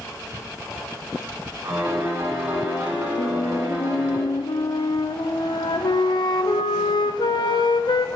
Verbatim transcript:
(no speech)